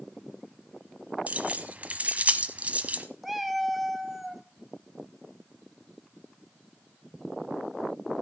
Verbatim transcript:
(no speech)